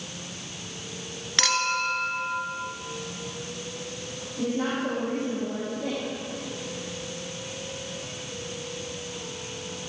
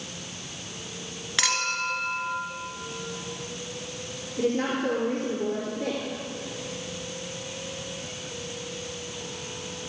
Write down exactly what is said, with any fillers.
It is not so reasonable as to think.